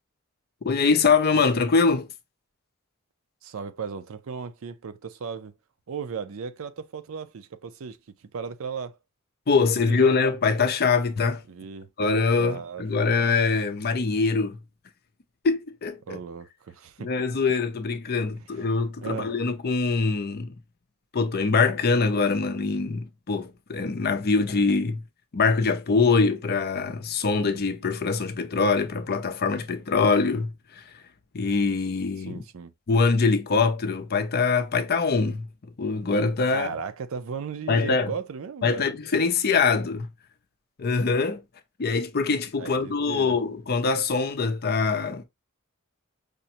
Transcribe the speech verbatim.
Oi aí, salve, meu mano, tranquilo? Salve, paizão. Tranquilão aqui, por aqui tá suave. Ô, viado, e aquela tua foto lá, filho, de capacete? Que, que parada que era lá? Pô, você viu, né? O pai tá chave, tá? Vi. Agora, Tá, agora vi. é marinheiro. Ô, louco. É zoeira, tô brincando. Tô- Eu tô É, trabalhando com. Pô, tô embarcando agora, mano, em pô, é, navio de barco de apoio pra sonda de perfuração de petróleo, pra plataforma de petróleo e sim, sim. voando de helicóptero. O pai tá, pai tá on. Agora tá, Caraca, tá voando de, de pai tá, helicóptero mesmo, pai tá cara? diferenciado. Aham. E aí, porque, tipo, Aí, que doideira. quando, quando a sonda tá,